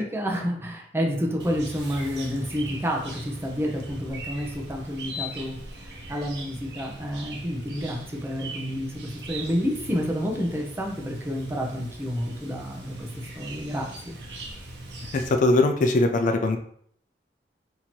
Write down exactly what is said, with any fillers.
È di tutto quello insomma del del significato che ci sta dietro appunto perché non è soltanto limitato alla musica. Ehm, quindi ti ringrazio per aver condiviso questa storia bellissima, è stata molto interessante perché ho imparato anch'io molto da da queste storie. Grazie. È stato davvero un piacere parlare con